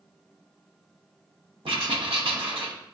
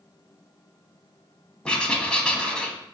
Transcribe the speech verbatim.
(no speech)